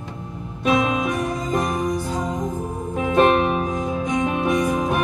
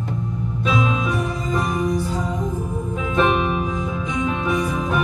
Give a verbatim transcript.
(no speech)